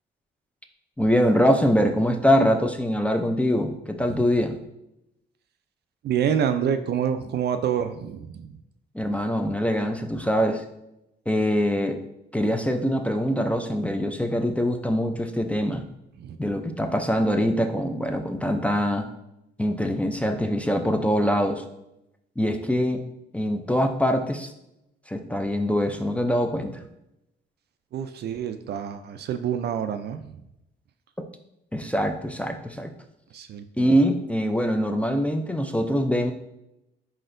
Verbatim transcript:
Muy bien, Rosenberg, ¿cómo estás? Rato sin hablar contigo. ¿Qué tal tu día? Bien, Andrés, ¿cómo, cómo va todo? Mi hermano, una elegancia, tú sabes. Eh, quería hacerte una pregunta, Rosenberg. Yo sé que a ti te gusta mucho este tema de lo que está pasando ahorita con, bueno, con tanta inteligencia artificial por todos lados. Y es que en todas partes se está viendo eso, ¿no te has dado cuenta? Uf, sí, está, es el boom ahora, ¿no? Exacto, exacto, exacto. Es el boom. Y eh, bueno, normalmente nosotros vemos